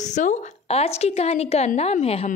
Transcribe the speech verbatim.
सो आज की कहानी का नाम है हम